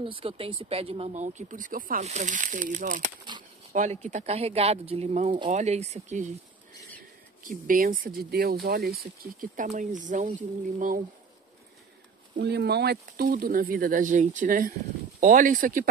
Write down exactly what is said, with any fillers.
anos que eu tenho esse pé de mamão aqui, por isso que eu falo pra vocês, ó. Olha, aqui tá carregado de limão. Olha isso aqui, gente. Que benção de Deus. Olha isso aqui, que tamanhozão de um limão. Um limão é tudo na vida da gente, né? Olha isso aqui.